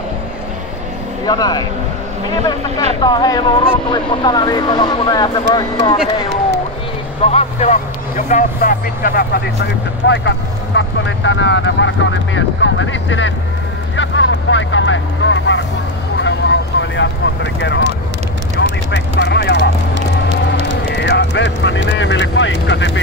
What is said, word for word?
Ja näin. Viimeistä kertaa heiluu ruutulippu tänä viikonloppuna ja se voittoon heiluu Iikka Anttila, joka ottaa pitkän Atlasissa ykköspaikan. Kakkonen tänään Varkauden mies Kalle Nittinen ja kolmospaikalle Normarkun urheiluautoilija moottorikerhoon Joni-Pekka Rajala ja Westmanin Eemeli Paikkasen.